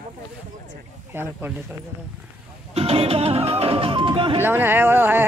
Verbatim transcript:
क्या पढ़ने लाउन है वो है।